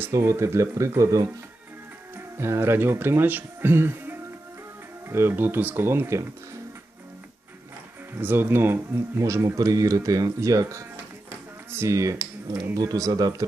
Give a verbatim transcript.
використовувати для прикладу радіоприймач Bluetooth колонки. Заодно можемо перевірити, як ці Bluetooth адаптери